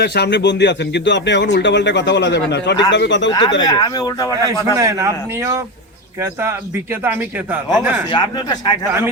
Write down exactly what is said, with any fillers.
সামনে বন্দী আছেন, কিন্তু আপনি এখন উল্টাপাল্টা কথা বলা যাবে না, সঠিকভাবে কথা উত্তর দেন। আমি উল্টাপাল্টা কথা বলেন, আপনিও ক্রেতা বিক্রেতা, আমি ক্রেতা, অবশ্যই আপনি ওটা ষাট হাজার